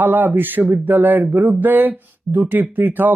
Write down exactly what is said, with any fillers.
ঢাকা বিশ্ববিদ্যালয়ের বিরুদ্ধে দুটি পৃথক